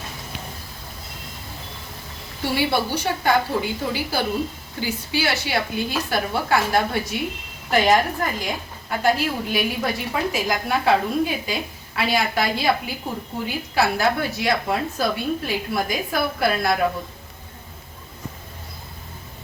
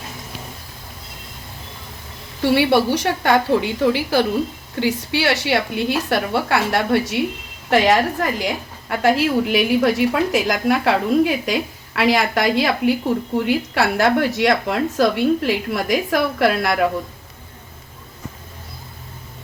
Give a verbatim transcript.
तुम्ही बघू शकता थोडी थोडी करून क्रिस्पी अशी आपली ही सर्व कांदा भजी तयार झाली आहे। आता ही उरलेली भजी पण तेलातनं काढून घेते आणि आता ही आपली कुरकुरीत कांदा भजी आपण सर्विंग प्लेटमध्ये सर्व करणार आहोत।